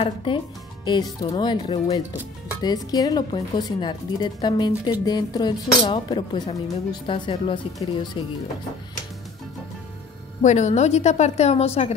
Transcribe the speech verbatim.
esto, ¿no? El revuelto. Si ustedes quieren lo pueden cocinar directamente dentro del sudado, pero pues a mí me gusta hacerlo así, queridos seguidores. Bueno, en una ollita aparte vamos a agregar